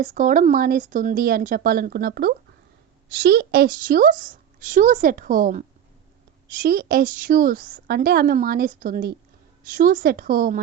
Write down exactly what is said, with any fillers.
వేసుకోవడం మానేస్తుంది అని చెప్పాలనుకున్నప్పుడు she ఎస్చ్యూస్ shoes at home. She ఎస్చ్యూస్ అంటే ఆమె మానేస్తుంది. Shoes at home